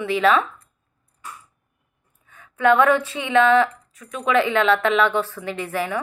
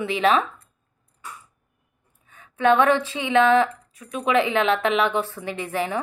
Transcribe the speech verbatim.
ఉంది ఇలా ఫ్లవర్ వచ్చి ఇలా చుట్టూ కూడా ఇలా లతల్లాగా వస్తుంది డిజైన్